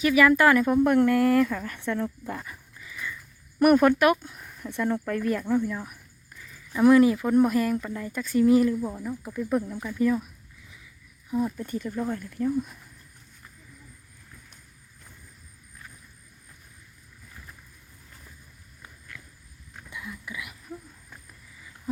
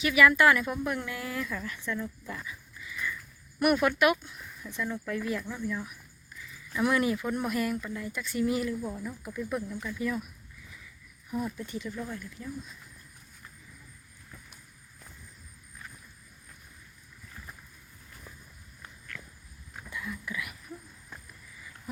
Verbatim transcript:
คลิปย้ำต่อในผมเบิ่งแน่ค่ะสนุกกะมือฝนตกสนุกไปเวียกเนาะพี่น้องอ่ะมือนี่ฝนบ่แห้งปานใดจักซีมีหรือบ่เนาะก็ไปเบิ่งนำกันพี่น้องฮอดไปทีเรียบร้อยเลยพี่น้องทางกระ